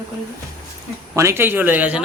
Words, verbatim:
অনেকটাই ঝোল হয়ে গেছে।